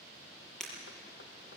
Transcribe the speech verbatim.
(no speech)